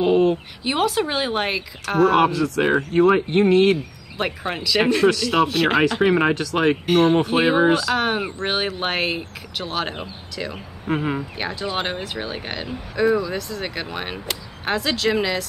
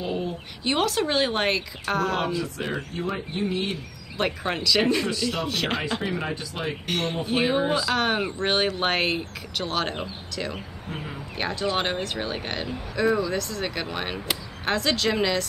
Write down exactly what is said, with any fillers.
You also really like... Um, We're opposites there. You like, you need... like crunch and extra stuff in yeah. your ice cream, and I just like normal flavors. You um, really like gelato too. Mm-hmm. Yeah, gelato is really good. Oh, this is a good one. As a gymnast,